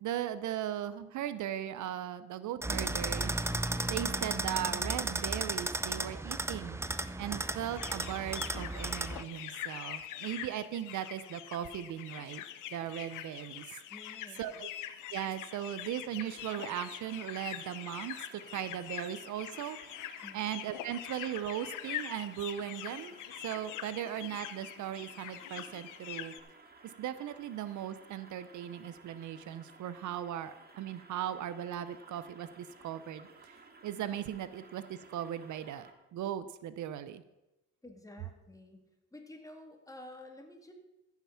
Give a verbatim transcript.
The the herder, uh, the goat herder, tasted the red berries they were eating and felt a burst of energy himself. Maybe I think that is the coffee bean, right? The red berries. So yeah, so this unusual reaction led the monks to try the berries also, and eventually roasting and brewing them. So whether or not the story is one hundred percent true, it's definitely the most entertaining explanations for how our I mean how our beloved coffee was discovered. It's amazing that it was discovered by the goats, literally. Exactly. But you know, uh, let me just